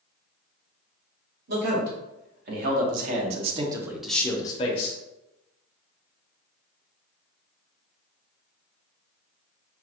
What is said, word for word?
Look out!" and he held up his hands instinctively to shield his face.